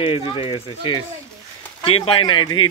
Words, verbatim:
দিতে গেছে শেষ কে পায় নাই দেখি